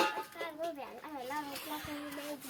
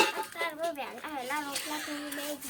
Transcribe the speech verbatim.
Aslar bu ben. Aylar otlar